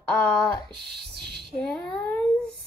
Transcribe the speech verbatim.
Uh, Shaz?